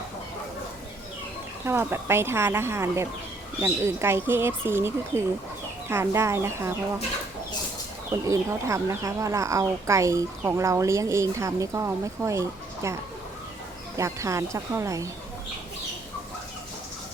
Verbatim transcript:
ถ้าว่าแบบไปทานอาหารแบบอย่างอื่นไกล เค เอฟ ซี นี่ก็คือทานได้นะคะเพราะว่าคนอื่นเขาทำนะคะว่าเราเอาไก่ของเราเลี้ยงเองทำนี่ก็ไม่ค่อยจะอยากทานสักเท่าไหร่